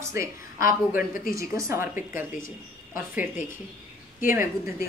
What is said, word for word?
से आप वो गणपति जी को समर्पित कर दीजिए। और फिर देखिए ये मैं बुद्धदेव